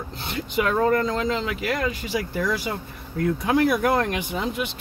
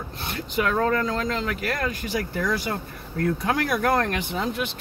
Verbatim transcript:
So I rolled down the window. I'm like, yeah. She's like, there's a, are you coming or going? I said, I'm just